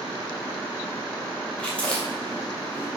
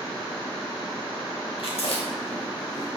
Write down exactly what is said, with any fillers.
(no speech)